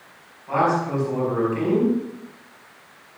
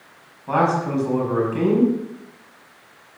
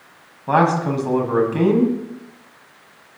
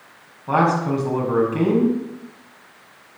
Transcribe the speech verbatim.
Last comes the liver of game.